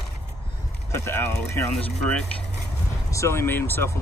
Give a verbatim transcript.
Put the alloy here on this brick. Sully made himself a